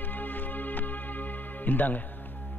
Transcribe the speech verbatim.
இந்தாங்க.